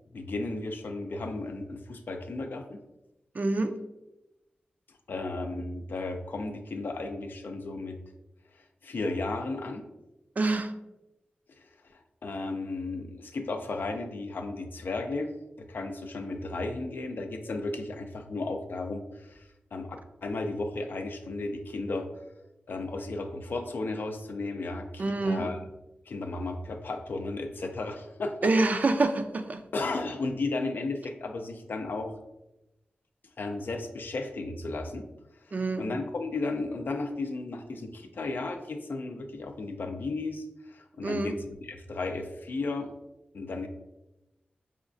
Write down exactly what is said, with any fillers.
beginnen wir schon, wir haben einen, einen Fußball-Kindergarten. Mhm. Ähm, da kommen die Kinder eigentlich schon so mit vier Jahren an. ähm, es gibt auch Vereine, die haben die Zwerge, da kannst du schon mit drei hingehen. Da geht es dann wirklich einfach nur auch darum, ähm, einmal die Woche eine Stunde die Kinder ähm, aus ihrer Komfortzone rauszunehmen, ja, Kita, mhm. Kindermama, Papa-Turnen et cetera. Und die dann im Endeffekt aber sich dann auch ähm, selbst beschäftigen zu lassen. Mhm. Und dann kommen die dann, und dann nach diesem, nach diesem Kita-Jahr geht es dann wirklich auch in die Bambinis und dann mhm. geht es in die F drei, F vier und dann